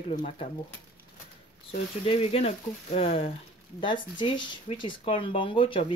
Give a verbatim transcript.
le makabo. So today we're gonna cook uh, that dish which is called mbongo chobi.